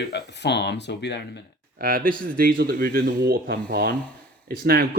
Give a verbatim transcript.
at the farm, so we'll be there in a minute. Uh, this is the diesel that we were doing the water pump on. It's now